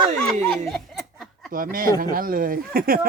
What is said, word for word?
ตัวแม่ทั้งนั้นเลย